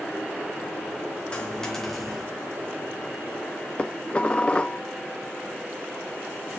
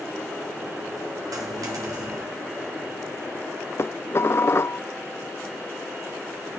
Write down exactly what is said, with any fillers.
(no speech)